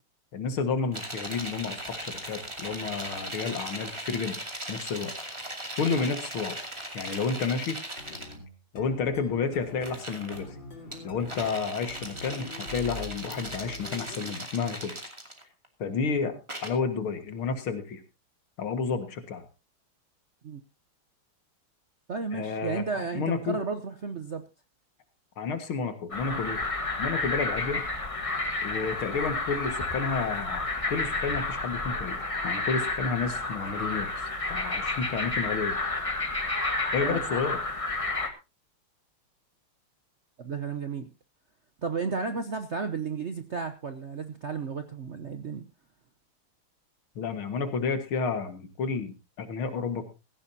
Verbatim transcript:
الناس اللي هم المشتهرين اللي هم اصحاب شركات اللي هم رجال اعمال كتير جدا في نفس الوقت، كله بينافس بعض. يعني لو انت ماشي، لو انت راكب بوجاتي هتلاقي اللي احسن من بوجاتي، لو انت عايش في مكان هتلاقي اللي واحد عايش في مكان احسن منك مهما كنت. فدي حلاوه دبي، المنافسه اللي فيها، او ابو ظبي بشكل عام. مم. طيب ماشي، يعني انت آه يعني انت موناكو، بتقرر برضه تروح فين بالظبط؟ على نفس موناكو. موناكو ليه؟ موناكو بلد هاديه، وتقريبا كل سكانها كل سكانها مفيش حد يكون كبير، يعني كل سكانها ناس مليونيرز عايشين في اماكن غاليه، وهي بلد اه. صغيره. طب ده كلام جميل. طب انت هناك مثلا تعرف تتعامل بالانجليزي بتاعك، ولا لازم تتعلم لغتهم، ولا ايه الدنيا؟ لا، ما يعني موناكو ديت فيها من كل اغنياء اوروبا